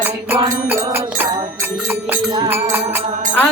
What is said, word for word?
খণ্ড সাথী দিয়া